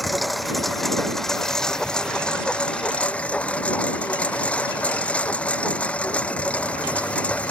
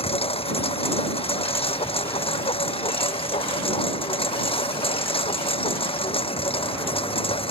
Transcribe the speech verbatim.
(no speech)